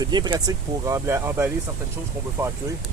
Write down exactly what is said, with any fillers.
C'est bien pratique pour emballer certaines choses qu'on veut faire cuire.